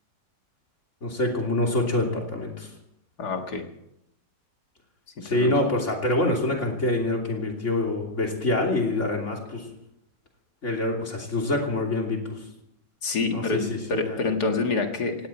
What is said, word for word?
No sé, como unos ocho departamentos. Ah, ok. Sí, Sí, pero no, pues, ah, pero bueno, es una cantidad de dinero que invirtió bestial y además, pues, el, o sea, si lo usa como Airbnb, pues, sí, no, pero, sí, sí, sí, pero, pero ya. entonces mira que